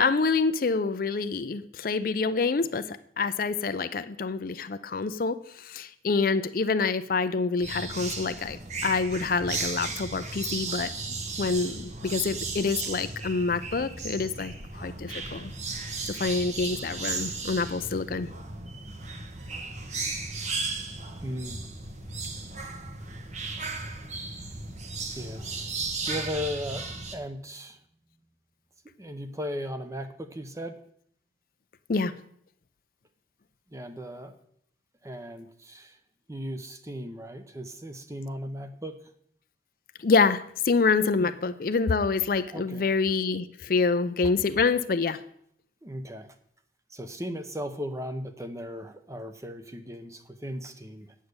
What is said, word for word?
I'm willing to really play video games, but as I said, like I don't really have a console. And even if I don't really have a console, like I, I would have like a laptop or P C, but when, because it, it is like a MacBook, it is like quite difficult to find any games that run on Apple Silicon. Mm. Yeah. Do you ever, uh, and, and you play on a MacBook, you said? Yeah. Yeah, and, uh, and you use Steam, right? Is, is Steam on a MacBook? Yeah, Steam runs on a MacBook, even though it's like okay. very few games it runs, but yeah. Okay. So Steam itself will run, but then there are very few games within Steam